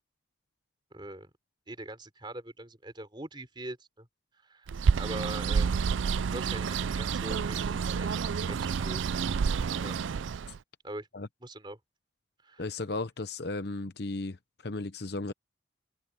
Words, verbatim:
Äh, ne, der ganze Kader wird langsam älter. Roti fehlt, ne? Aber, ähm, sonst eigentlich die ganze Mannschaft steht. Ja. Aber ich Ja. muss dann auch. Ja, ich sag auch, dass ähm, die Premier League-Saison